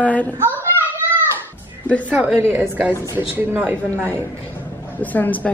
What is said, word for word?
God. Oh my God. Look at how early it is, guys. It's literally not even like the sun's